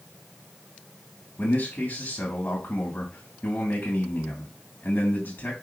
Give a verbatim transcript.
When this case is settled, I'll come over and we'll make an evening of it. And then the detective